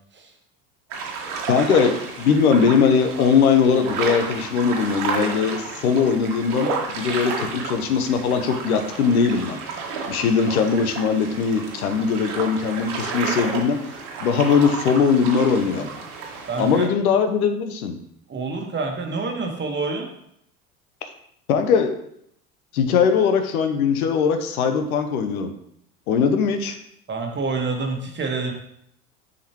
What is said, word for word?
Kanka bilmiyorum, benim hani online olarak o kadar arkadaşım olmadığım yani genelde solo oynadığımda bir de böyle takım çalışmasına falan çok yatkın değilim ben. Bir şeyleri kendi başıma halletmeyi, kendi görevlerimi kendim kesmeyi sevdiğimden daha böyle solo oyunlar oynuyorum. Kanka, ama bir gün davet edebilirsin. Olur kanka. Ne oynuyorsun solo oyun? Kanka hikayeli olarak şu an güncel olarak Cyberpunk oynuyorum. Oynadın mı hiç? Kanka oynadım iki kerelik.